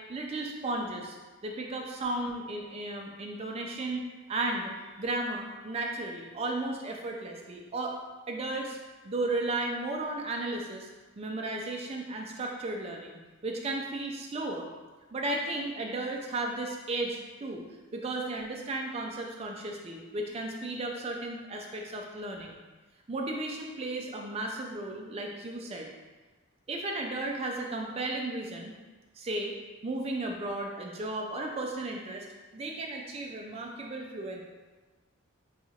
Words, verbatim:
little sponges. They pick up sound, in, um, intonation, and grammar naturally, almost effortlessly. Or adults, though, rely more on analysis, memorization, and structured learning, which can feel slower. But I think adults have this edge too because they understand concepts consciously, which can speed up certain aspects of learning. Motivation plays a massive role, like you said. If an adult has a compelling reason, say moving abroad, a job, or a personal interest, they can achieve remarkable fluency